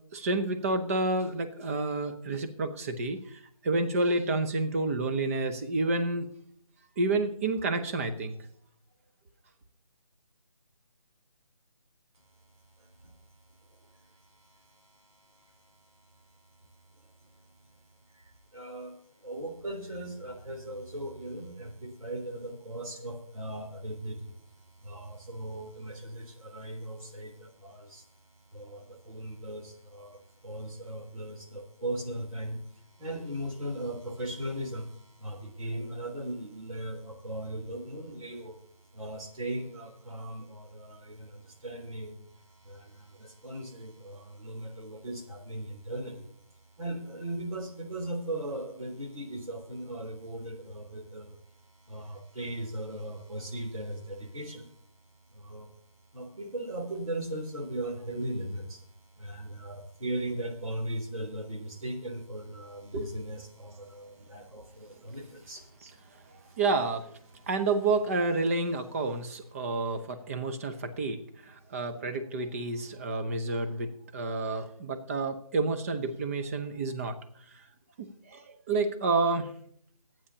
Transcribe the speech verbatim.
Strength without the like uh, reciprocity eventually turns into loneliness, even even in connection, I think. Uh, our cultures uh, has also you know amplified the, the cost of uh, adaptability. Uh, so the messages arrive outside the hours, uh, the phone blurs, uh, calls uh, blurs the personal time, and emotional uh, professionalism uh, became another layer of uh, you know, layer, uh, staying uh, calm or uh, even understanding and uh, responsive uh, no matter what is happening internally. And, and because because of uh, ability is often uh, rewarded uh, with uh, uh, praise or uh, perceived as dedication, uh, uh, people uh, put themselves uh, beyond healthy limits and uh, fearing that boundaries will uh, be mistaken for uh, laziness or uh, lack of uh, commitments. Yeah, and the work uh, relying accounts uh, for emotional fatigue. Uh, productivity is uh, measured with, uh, but uh, emotional depletion is not. Like uh,